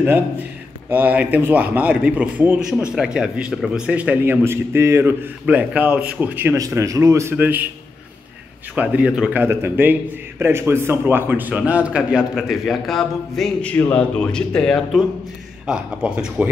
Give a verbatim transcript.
Né? Ah, temos um armário bem profundo. Deixa eu mostrar aqui a vista para vocês. Telinha mosquiteiro, blackouts, cortinas translúcidas, esquadria trocada também, predisposição para o ar-condicionado, cabeado para T V a cabo, ventilador de teto, ah, a porta de correr.